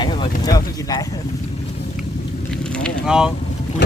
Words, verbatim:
ให้หมดเจ้ากินไรเรา